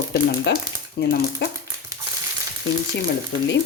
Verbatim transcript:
കിട്ടുന്നുണ്ട്. ഇനി നമുക്ക് ഇഞ്ചിയും വെളുത്തുള്ളിയും